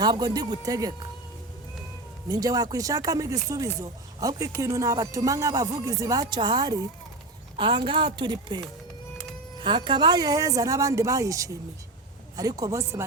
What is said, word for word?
ntabwo ndi gutegeka ninjye wakwishakamo igisubizo ahubwo ikintu nabatuma nk'abavugizi bacu ahari ahangaha turi pe hakabaye heza n'abandi bayishimiye ariko bose